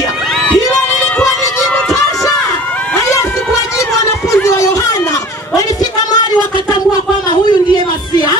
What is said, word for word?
Hilo lilikuwa ni jibu tosha. Na Yesu kuwajibu wanafunzi wa Yohana. Walifika mahali wakatambua kwamba huyu ndiye Masia.